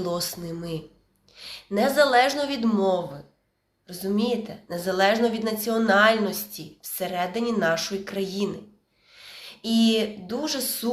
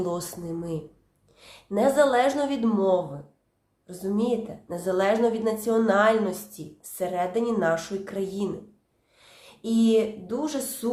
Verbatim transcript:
милосними. Незалежно від мови, розумієте? Незалежно від національності всередині нашої країни. І дуже сумно,